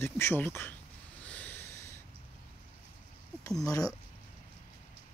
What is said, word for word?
dikmiş olduk. Bunlara